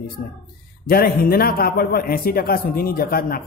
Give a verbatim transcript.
જ્યારે હિંદના કાપડ પર એંસી ટકા સુધીની જકાત નાખવા